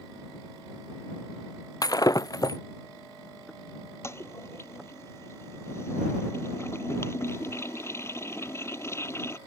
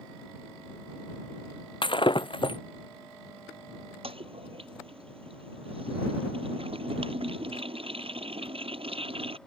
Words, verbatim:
(no speech)